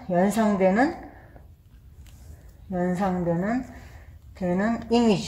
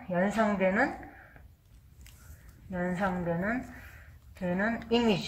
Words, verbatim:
연상되는 연상되는 되는 이미지